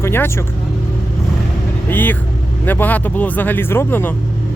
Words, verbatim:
конячок. Їх небагато було взагалі зроблено.